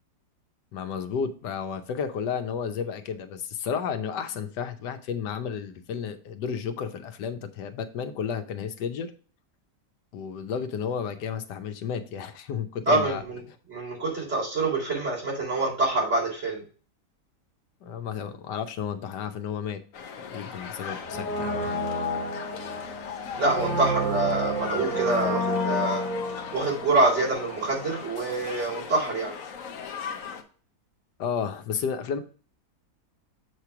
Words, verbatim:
ما مظبوط بقى، هو الفكره كلها ان هو ازاي بقى كده. بس الصراحه انه احسن في واحد واحد فيلم عمل الفيلم دور الجوكر في الافلام بتاعت باتمان كلها كان هيث ليدجر. ولدرجه ان هو بعد كده ما استحملش مات يعني من كتر اه من ما من من كتر تأثره بالفيلم انا سمعت ان هو انتحر بعد الفيلم. ما ما اعرفش ان هو انتحر، عارف ان هو مات يمكن بسبب سكتة او حاجه. لا هو انتحر، آه، ملعون كده، واخد آه، واخد جرعة زيادة من المخدر و- وانتحر يعني. اه بس من الافلام